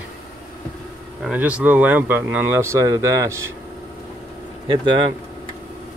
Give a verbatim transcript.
And then just a little lamp button on the left side of the dash. Hit that.